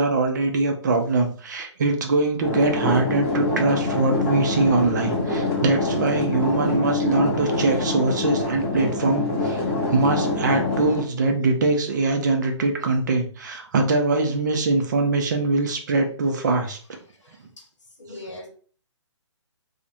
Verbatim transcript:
are already a problem, it's going to get harder to trust what we see online. That's why human must learn to check sources and platform must add tools that detects A I generated content. Otherwise misinformation will spread too fast.